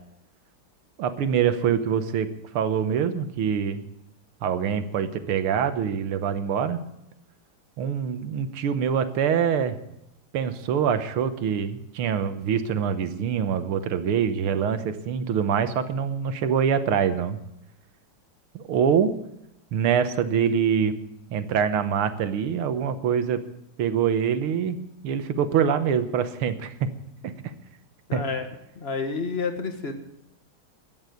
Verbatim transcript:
A primeira foi o que você falou mesmo, que alguém pode ter pegado e levado embora. Um, um tio meu até pensou, achou que tinha visto numa vizinha uma outra vez, de relance assim e tudo mais, só que não, não chegou aí atrás, não. Ou nessa dele entrar na mata ali, alguma coisa pegou ele e ele ficou por lá mesmo, para sempre. É, aí é tristeza.